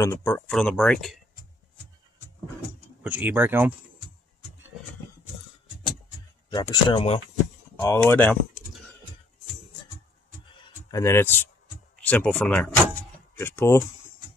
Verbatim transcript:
Put on the, put on the brake. Put your e-brake on. Drop your steering wheel all the way down. And then it's simple from there. Just pull